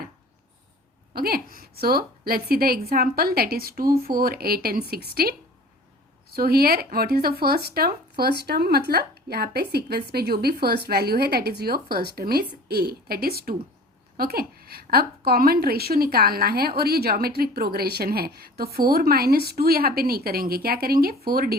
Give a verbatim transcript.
Okay, so let's see the example, that is two, four, eight and sixteen. So here what is the first term? First term मतलब यहाँ पे sequence में जो भी first value है, that is your first term is A, that is two. Okay, अब common ratio निकालना है और ये geometric progression है, तो four minus two यहाँ पे नहीं करेंगे, क्या करेंगे? four